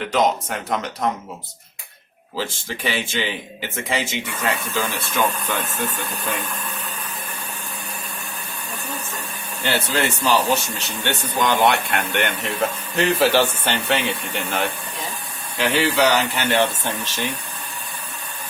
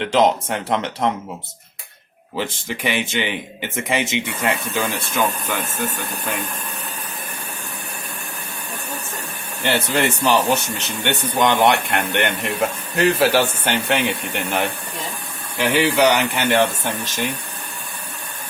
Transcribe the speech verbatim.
the dots every time it tumbles, which the K G, it's a K G detector doing its job, so it's this little thing. That's awesome. Yeah, it's a really smart washing machine. This is why I like Candy and Hoover. Hoover does the same thing, if you didn't know. Yeah. Yeah, Hoover and Candy are the same machine.